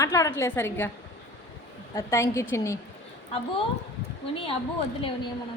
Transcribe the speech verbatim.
మాట్లాడట్లేదు సరిగ్గా. Thank you చిన్ని. అబ్బో ఉని అబ్బు వద్దులే ఉని ఏమన్నా